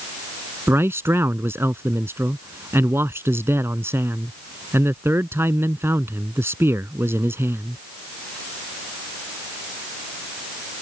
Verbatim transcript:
Thrice drowned was Elf the minstrel, and washed as dead on sand, and the third time men found him, the spear was in his hand.